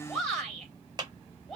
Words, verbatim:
Why?